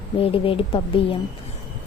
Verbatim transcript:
వేడి వేడి పబ్బియ్యం